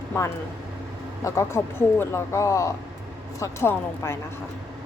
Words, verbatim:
มันแล้วก็ข้าวโพดแล้วก็ฟักทองลงไปนะคะ